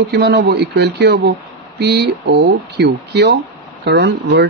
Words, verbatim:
কিমান হ'ব ইকুৱেল কি হ'ব পি অ' কিউ কিয় কাৰণ word